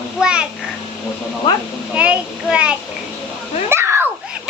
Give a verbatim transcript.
Quack. What? Hey, quack. No!